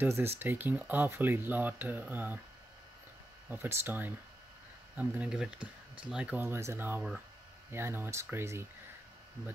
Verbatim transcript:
this is taking awfully lot uh, of its time. I'm gonna give it, like always, an hour. Yeah, I know it's crazy, but